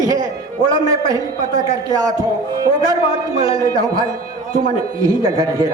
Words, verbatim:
बोला मैं पहली पता करके आत हो, वो घर बात तुम्हें ले जाऊँ भाई, तुमने यही जगह रहे।